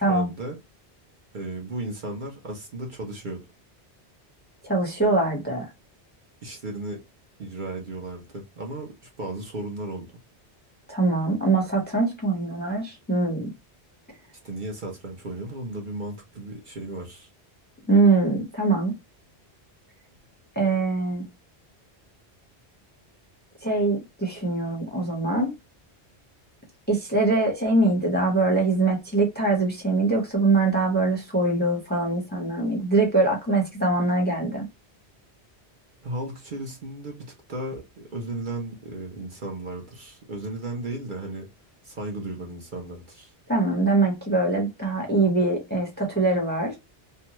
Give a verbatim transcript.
Tamam. dönemde e, bu insanlar aslında çalışıyordu. Çalışıyorlardı. İşlerini icra ediyorlardı ama bazı sorunlar oldu. Tamam ama satranç da oynuyorlar. Hmm. İşte niye satranç oynuyorlar? Onda bir mantıklı bir şey var. Hmm, tamam. Ee, şey düşünüyorum o zaman. İşleri şey miydi, daha böyle hizmetçilik tarzı bir şey miydi, yoksa bunlar daha böyle soylu falan insanlar mıydı? Direkt böyle aklıma eski zamanlar geldi. Halk içerisinde bir tık daha özenilen e, insanlardır. Özenilen değil de hani saygı duyulan insanlardır. Tamam, demek ki böyle daha iyi bir e, statüleri var.